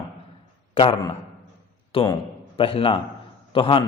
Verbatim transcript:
ਕਰਨ ਤੋਂ ਪਹਿਲਾਂ ਤੁਹਾਨੂੰ